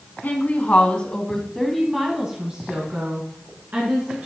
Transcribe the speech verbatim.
Tangley Hall is over thirty miles from Stokoe and is the